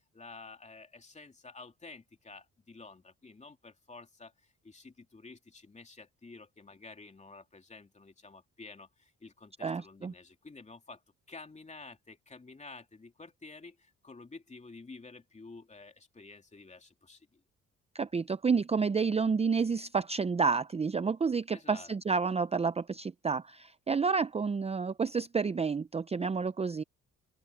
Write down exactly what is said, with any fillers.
la, ehm, essenza autentica di Londra, quindi non per forza i siti turistici messi a tiro che magari non rappresentano, diciamo, appieno il contesto Certo. londinese. Quindi abbiamo fatto camminate e camminate di quartieri con l'obiettivo di vivere più, ehm, esperienze diverse possibili. Capito, quindi come dei londinesi sfaccendati, diciamo così, che Esatto. passeggiavano per la propria città. E allora con questo esperimento, chiamiamolo così